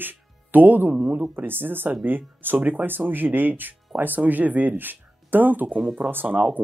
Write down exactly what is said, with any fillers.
todo mundo precisa saber sobre quais são os direitos, quais são os deveres, tanto como profissional,